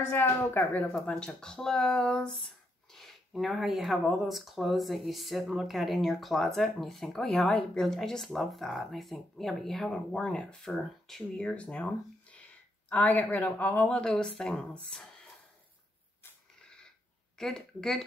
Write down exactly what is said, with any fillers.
out, got rid of a bunch of clothes. You know how you have all those clothes that you sit and look at in your closet and you think, oh yeah, I really, I just love that. And I think, yeah, but you haven't worn it for two years now. I got rid of all of those things. Good, good